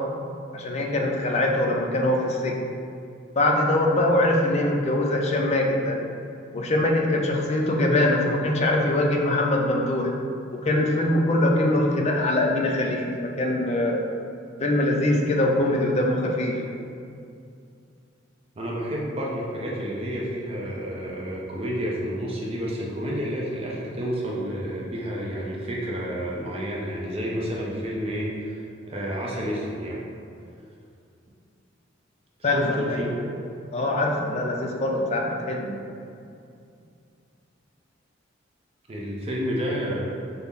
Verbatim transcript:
عشان هي كانت خلعته لمّا كان هو في السجن، بعد دوّة بقى وعرف إن هي متجوّزة هشام ماجد ده، وهشام ماجد كانت شخصيته جبانة، فما كانش عارف يواجه محمد ممدوح، وكان الفيلم كلّه أكنه الخناق على أمينة خليل، فكان فيلم لذيذ كده وكوميدي ودمه خفيف. أنا باحب برضه الحاجات اللي هي فيها كوميديا في النُص دي، بس الكوميديا اللي هي في الآخر توصل بيها يعني لفكرة معيّنة، يعني زي مثلًا فيلم إيه، آآ عسل أسود يعني. فاهمك شُفته؟ أيوه، آه عارفه، لأ لذيذ خالص بتاع أحمد حلمي. الفيلم ده